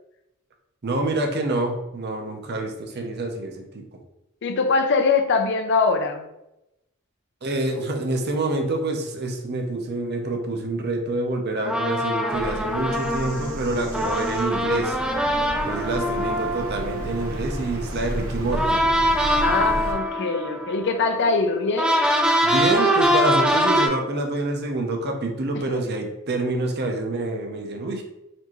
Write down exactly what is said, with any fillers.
No, mira que no, no, nunca he visto series así de ese tipo. ¿Y tú cuál serie estás viendo ahora? Eh, en este momento, pues es- me puse, me propuse un reto de volver a ver una serie que vi hace mucho tiempo, pero la quiero ver en inglés. Entonces la estoy viendo totalmente en inglés y es la de Ricky Morty. Ah, ok, ok. ¿Y qué tal te ha ido? ¿Bien? Bien, pues para serte sincero, apenas voy en el segundo capítulo, pero si hay términos que a veces me, me dicen, uy.